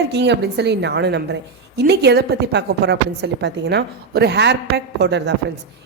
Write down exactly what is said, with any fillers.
இருக்கீங்க அப்படின்னு சொல்லி நானும் நம்புகிறேன். இன்றைக்கி எதை பற்றி பார்க்க போகிறோம் அப்படின்னு சொல்லி பார்த்தீங்கன்னா ஒரு ஹேர் பேக் பவுடர் தான் ஃப்ரெண்ட்ஸ்.